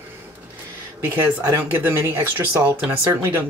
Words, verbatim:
because I don't give them any extra salt, and I certainly don't